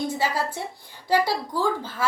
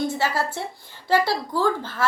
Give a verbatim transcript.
Change দেখাচ্ছে। তো একটা গুড